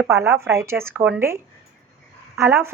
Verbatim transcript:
అలా ఫ్రై చేసుకోండి. అలా